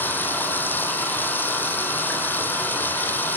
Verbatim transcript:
(no speech)